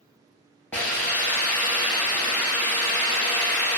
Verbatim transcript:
(no speech)